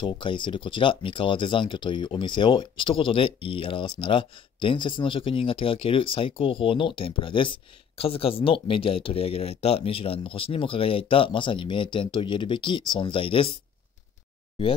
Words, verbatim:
紹介するこちら、三河瀬残居というお店を一言で言い表すなら、伝説の職人が手掛ける最高峰の天ぷらです。数々のメディアで取り上げられたミシュランの星にも輝いたまさに名店と言えるべき存在です。